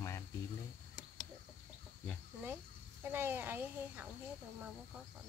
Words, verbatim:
màn tím đấy. Dạ. Đấy, cái này ấy hay hỏng hết rồi mà không có còn.